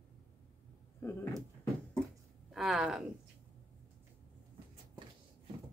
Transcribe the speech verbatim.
um,